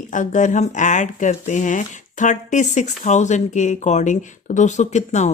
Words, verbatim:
अगर हम ऐड करते हैं थर्टी सिक्स थाउजेंड के अकॉर्डिंग तो दोस्तों कितना